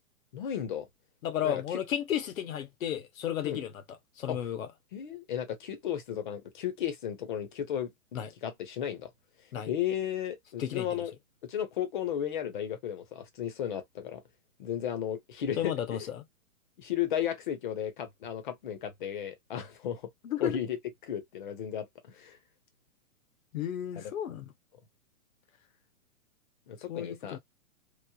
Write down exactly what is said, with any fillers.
ないんだ。だから、もう俺研究室手に入って、それができるようになった。うん、その部分が。えー、え、なんか給湯室とかなんか休憩室のところに給湯器があったりしないんだ。ない。えー、うちのあの、うちの高校の上にある大学でもさ、普通にそういうのあったから、全然あの、昼、そういうもんだと思ってた昼大学生協でかあのカップ麺買って、あの、お湯入れて食うっていうのが全然あった。えー、そうなの特にさ、